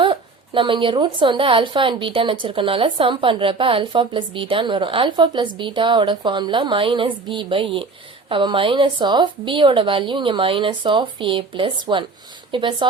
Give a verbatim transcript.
நம்ம இங்க ரூட்ஸ் வந்து ஆல்பா அண்ட் பீட்டான்னு வச்சிருக்கனால சம் பண்றப்ப ஆல்பா பிளஸ் பீட்டான்னு வரும். Alpha plus பீட்டாவோட formula minus B by ஏ. அப்ப மைனஸ் ஆஃப் பி ஓட வேல்யூ இங்க minus of A plus one. இப்ப